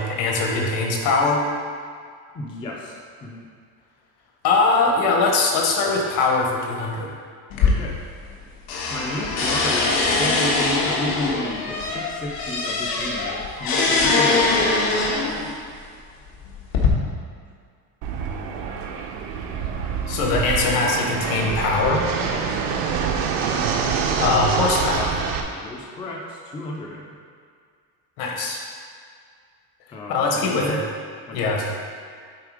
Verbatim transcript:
The answer contains power? Yes. Mm-hmm. Uh, yeah, let's let's start with power for two hundred. Okay. six fifty of this unit. So the answer has to contain power? Uh, horsepower. That is correct. two hundred. Nice. Uh, well, let's keep with it. Okay. Yeah.